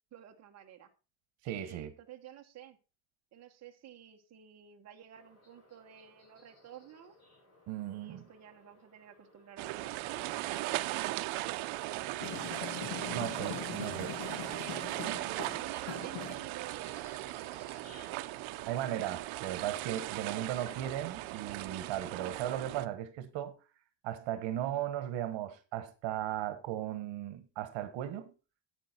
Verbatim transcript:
lo de otra manera. Sí, sí. Entonces yo no sé, yo no sé si, si va a llegar un punto de no retorno y Mm, esto ya nos vamos a tener que acostumbrar otra vez a ello, no sé, no sé. porque últimamente yo creo que no. Hay manera. Lo que pasa es que de momento no quieren y tal, pero ¿sabes lo que pasa? Que es que esto, hasta que no nos veamos hasta con hasta el cuello,